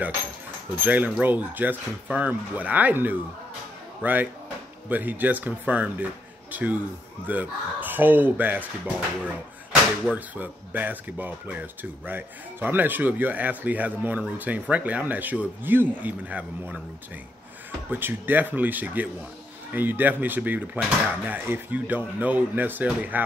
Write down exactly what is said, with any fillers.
So Jalen Rose just confirmed what I knew, right? But he just confirmed it to the whole basketball world that it works for basketball players too, right? So I'm not sure if your athlete has a morning routine. Frankly, I'm not sure if you even have a morning routine, but you definitely should get one. And you definitely should be able to plan it out. Now, if you don't know necessarily how